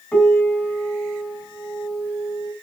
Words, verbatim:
(no speech)